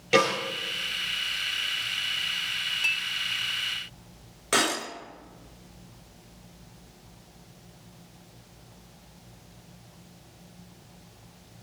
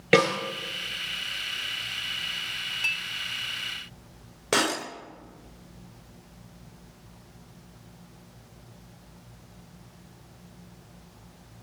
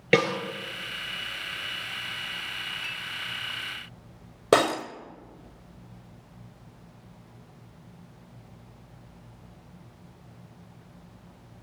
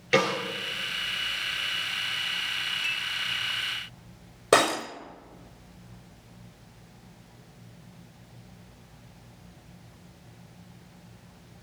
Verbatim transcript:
(no speech)